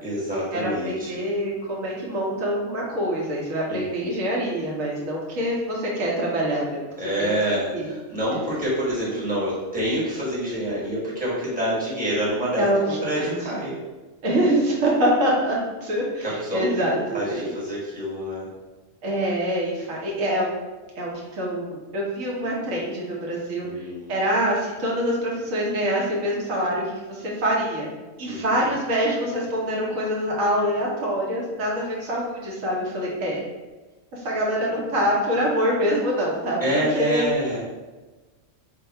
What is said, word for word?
Quero Exatamente. aprender como é que monta uma coisa, aí você vai aprender Uhum. engenharia, mas não porque você quer trabalhar, né, porque você quer É, seguir. não porque, por exemplo, não, eu tenho que fazer engenharia, porque é o que dá dinheiro, era numa dessa É o que o prédio faz. cai. Exato, Que a pessoa não tem exato. vontade de fazer aquilo, né. É, e fa e é o é o que estão eu vi uma trend no Brasil, Hum. era: "Ah, se todas as profissões ganhassem o mesmo salário, o que que você faria?". E Uhum. vários médicos responderam coisas aleatórias, nada a ver com saúde, sabe. Eu falei: "É, essa galera não tá por amor mesmo não, tá, porque" É.